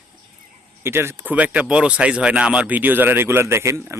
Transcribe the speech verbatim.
এটার খুব একটা বড় সাইজ হয় না, আমার ভিডিও যারা রেগুলার দেখেন